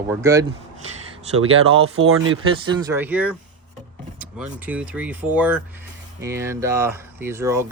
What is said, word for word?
We're good. So we got all four new pistons right here. One, two, three, four. And uh, these are all